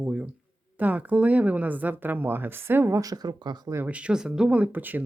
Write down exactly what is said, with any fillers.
Так, леви у нас завтра маги. Все в ваших руках, леви. Що задумали, починайте.